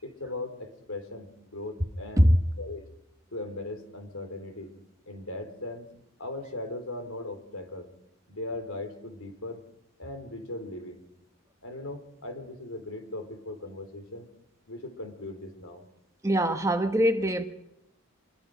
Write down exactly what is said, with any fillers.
It's about expression, growth, and courage to embrace uncertainty. In that sense, our shadows are not obstacles, they are guides to deeper and richer living. And you know, I think this is a great topic for conversation. We should conclude this now. Yeah, have a great day.